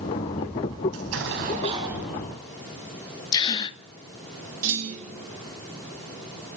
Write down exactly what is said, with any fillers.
(no speech)